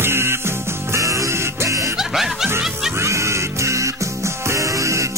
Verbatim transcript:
deep, bury it deep, right? Bury it deep, bury it